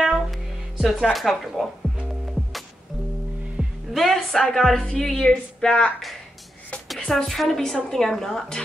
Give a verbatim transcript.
now, so it's not comfortable. This I got a few years back because I was trying to be something I'm not.